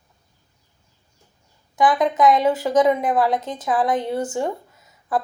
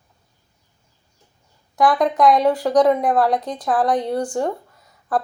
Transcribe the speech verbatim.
కాకరకాయలు షుగర్ ఉండే వాళ్ళకి చాలా యూజు.